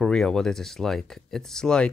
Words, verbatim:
For real, what is this like? It's like